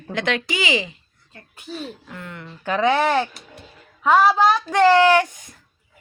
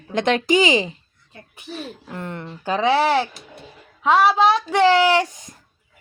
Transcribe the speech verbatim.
Letter T. T. Mm, correct. How about this?